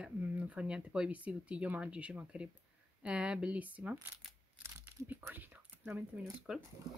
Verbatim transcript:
Mm, non fa niente, poi visti tutti gli omaggi ci mancherebbe. È bellissima, un piccolino, veramente minuscolo.